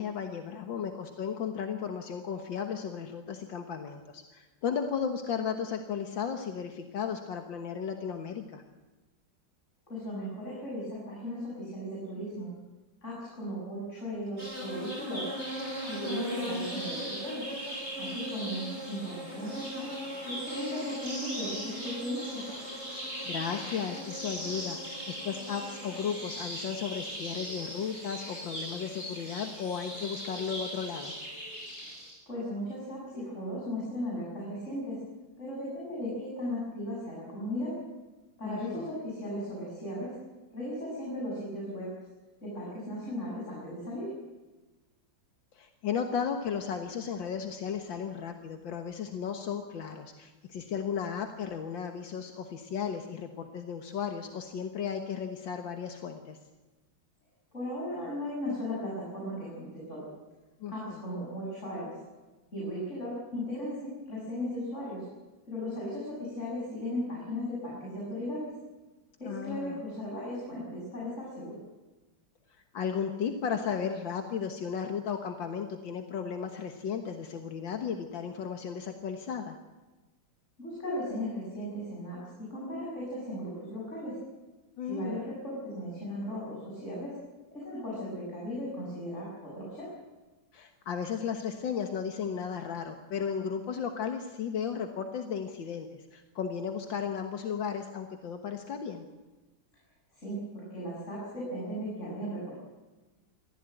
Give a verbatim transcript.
A Valle Bravo me costó encontrar información confiable sobre rutas y campamentos. ¿Dónde puedo buscar datos actualizados y verificados para planear en Latinoamérica? Pues lo mejor es revisar páginas oficiales de turismo, apps como World Trails o Google Earth, y lugares de así como información y Gracias, eso ayuda. Estas apps o grupos avisan sobre cierres de rutas o problemas de seguridad o hay que buscarlo en otro lado. Pues muchas apps y foros muestran alertas recientes, pero depende de qué tan activa sea la comunidad. Para avisos oficiales sobre cierres, revisa siempre los sitios web de parques nacionales antes de salir. He notado que los avisos en redes sociales salen rápido, pero a veces no son claros. ¿Existe alguna app que reúna avisos oficiales y reportes de usuarios o siempre hay que revisar varias fuentes? Por ahora no hay una sola plataforma que junte todo. Apps como All Trials y Wikiloc integran reseñas de usuarios, pero los avisos oficiales siguen en páginas de parques y autoridades. Es clave cruzar varias fuentes para estar seguro. ¿Algún tip para saber rápido si una ruta o campamento tiene problemas recientes de seguridad y evitar información desactualizada? Busca reseñas recientes en apps y compara fechas en grupos locales. Si varios reportes mencionan robos o cierres, es mejor ser precavido y considerar otra opción. A veces las reseñas no dicen nada raro, pero en grupos locales sí veo reportes de incidentes. ¿Conviene buscar en ambos lugares aunque todo parezca bien? Sí, porque las apps dependen de que alguien reporte.